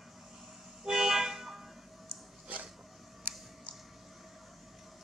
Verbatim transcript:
(no speech)